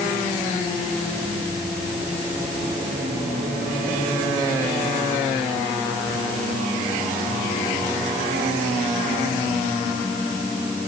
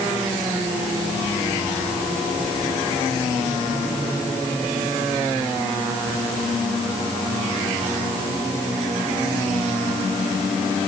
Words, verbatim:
(no speech)